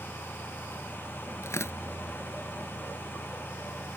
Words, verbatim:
(no speech)